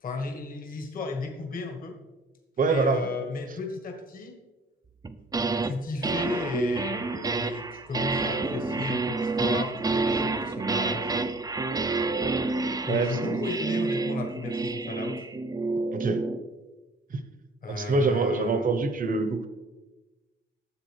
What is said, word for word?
Enfin, les- les- l'histoire est découpée un peu, Ouais, mais, voilà. euh, mais petit à petit, tu t'y fais et, et tu commences à apprécier un peu l'histoire, tu vois les personnages. Donc, Ouais, j'ai c'est- beaucoup aimé honnêtement la première saison de Fallout. ok. Parce que moi, j'avais j'avais Euh, entendu que beaucoup